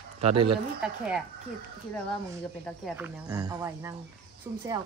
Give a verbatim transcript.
ตอนนี้ก็มีตะแคร่คิดคิดแบบว่ามึงก็เป็นตะแคร่เป็นยังเอาไว้นั่งซุ่มแซว